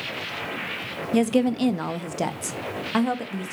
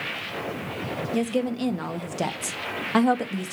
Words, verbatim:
He has given in all his debts. I hope at least